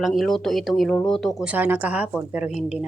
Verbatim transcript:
Walang iluto itong iluluto ko sana kahapon pero hindi na